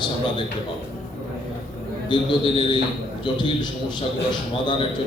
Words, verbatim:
আমরা দেখতে পাবো। দীর্ঘদিনের এই জটিল সমস্যাগুলো সমাধানের জন্য